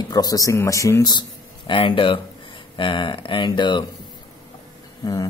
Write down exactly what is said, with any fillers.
processing machines and uh, uh, and uh, uh,